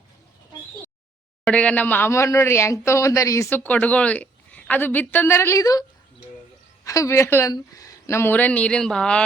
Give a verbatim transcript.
ನೋಡ್ರಿ ನಮ್ಮ ಮಾಮ ನೋಡ್ರಿ ಹೆಂಗ್ ತಗೊಂಬಂದಾರ ಇಸು ಕೊಡ್ಗಳು. ಅದು ಬಿತ್ತಂದಾರಲ್ಲಿ ಇದು ಬೀಳಲ್ಲ. ನಮ್ಮ ಊರ ನೀರಿನ ಭಾಳ